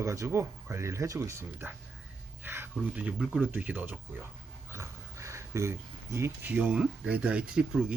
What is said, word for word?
가지고 관리를 해주고 있습니다. 그리고 또 이제 물그릇도 이렇게 넣어줬고요. 이 귀여운 레드아이 트리플